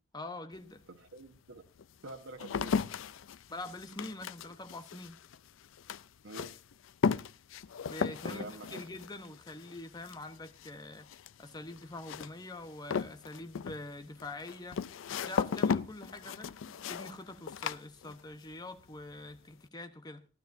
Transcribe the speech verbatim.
اه جدا. بتلعب بالك قد ايه؟ بلعب بقالي سنين مثلا ثلاث اربع سنين. بتنمي كتير جدا وتخلي فاهم عندك اساليب دفاع هجوميه واساليب دفاعيه، تعرف تعمل كل حاجه، فاهم تبني خطط واستراتيجيات وتكتيكات وكده.